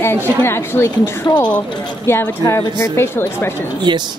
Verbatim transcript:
And she can actually control the avatar with her facial expressions. Yes.